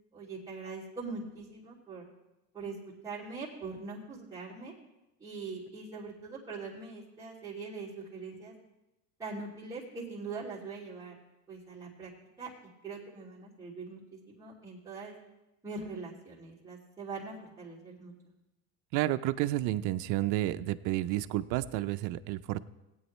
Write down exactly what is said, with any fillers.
Oye, te agradezco muchísimo por por escucharme, por no juzgarme y y sobre todo por darme esta serie de sugerencias tan útiles que sin duda las voy a llevar, pues, a la práctica y creo que me van a servir muchísimo en todas mis relaciones, las se van a fortalecer mucho. Claro, creo que esa es la intención de de pedir disculpas, tal vez el el for